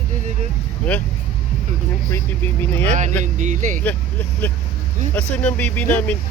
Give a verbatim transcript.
Eh? Yung pretty baby na yan. Anin dili. Asan ang baby namin?